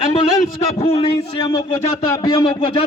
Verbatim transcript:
Ambulance का फूल नहीं CMO को जाता, पीएमओ को जाता।